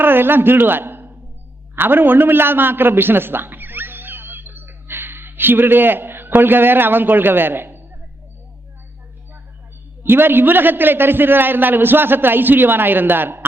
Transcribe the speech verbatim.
அதெல்லாம் திருடுவார். அவரும் ஒன்றுமில்லாம ஆக்கிற பிஸ்னஸ் தான். இவருடைய கொள்கை வேற, அவன் கொள்கை வேற. இவர் இவ்வுலகத்திலே தரிசித்தராயிருந்தாலும் விசுவாசத்தில் ஐஸ்வர்யவானாயிருந்தார்.